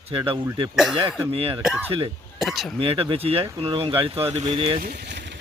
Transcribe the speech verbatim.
ছেলেটা উল্টে পড়ে যায়, একটা মেয়ে আর একটা ছেলে। আচ্ছা, মেয়েটা বেঁচে যায়, কোনো রকম গাড়ি তোলা দিয়ে বেরিয়ে গেছে।